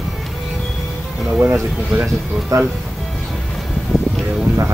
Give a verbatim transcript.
una buena circunferencia frontal, eh, una